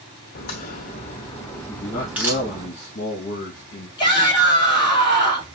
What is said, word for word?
Do not dwell on these small words in Get off!